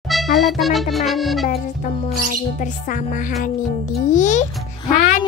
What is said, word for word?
Halo teman-teman, bertemu lagi bersama Hanindi. Han